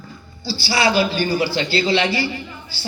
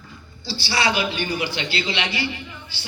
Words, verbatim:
उत्साह लिनुपर्छ के को लागि